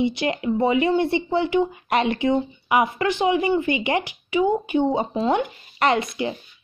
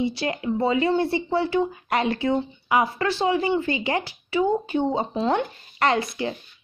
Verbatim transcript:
volume is equal to L cube. After solving we get two Q upon L square.